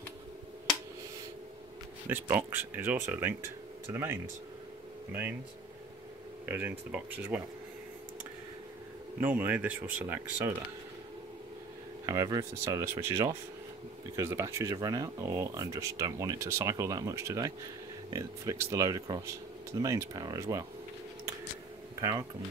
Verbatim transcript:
This box is also linked to the mains. The mains goes into the box as well. Normally this will select solar. However, if the solar switch is off because the batteries have run out or I just don't want it to cycle that much today, it flicks the load across to the mains power as well. The power comes